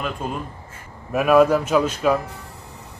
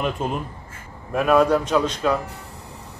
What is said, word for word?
emanet olun. Ben Adem Çalışkan.